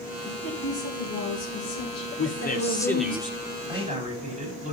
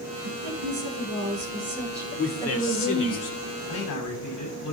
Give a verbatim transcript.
thickness of the walls was such with their sinews. I need I repeated.